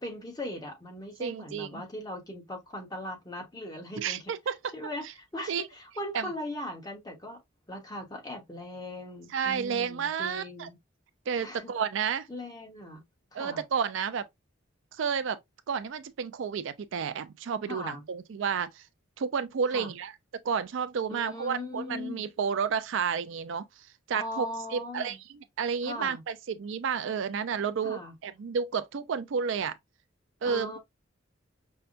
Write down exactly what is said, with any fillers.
เป็นพิเศษอะ มันไม่ใชจ่เหมือนริง แบบว่าๆ ที่เรากินพ็อปคอร์นตลาดนัด หรือ อะไรอย่างเงี้ย ใช่ไหม? มัน จริง มันแต่ คนละอย่างกัน แต่ก็ราคาก็แอบแรง ใช่ อืม แรงมาจริง ก แต่ แต่ก่อนนะ แรงอะ คเออ ่แต่ะ ก่อนนะแบบ เคยแบบ ก่อนที่มันจะเป็นโควิดอะพี่แต่ แอมชอบไปคดู่หนังตะ รงที่ว่า ทุกวันพุธ อะคไร่อย่างเงี้ย แต่ก่อนชอบดูอืมาก เพราะวันพุธมันมีม โปรลดราคา อะไรงี้เนาะ จาอ๋อ ก หกสิบ อะไรงี้ อะไรคงี้่บ้าง ะ แปดสิบ งี้บ้าง เออ อันนั้นน่ะเราดู ค่แอะ มดูเกือบทุกวันพุธเลยอะ เออ อ๋อ